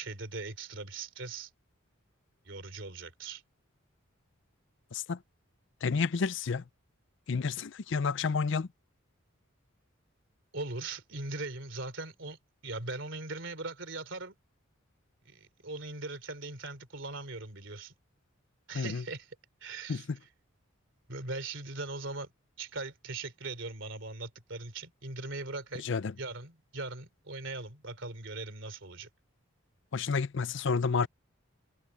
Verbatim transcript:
şeyde de ekstra bir stres yorucu olacaktır. Aslında deneyebiliriz ya. İndirsene, yarın akşam oynayalım. Olur, indireyim. Zaten o, ya ben onu indirmeyi bırakır yatarım. Onu indirirken de interneti kullanamıyorum biliyorsun. Hı hı. Ben şimdiden o zaman çıkayım. Teşekkür ediyorum bana bu anlattıkların için. İndirmeyi bırakayım. Rica ederim. Yarın, yarın oynayalım. Bakalım görelim nasıl olacak. Hoşuna gitmezse sonra da mar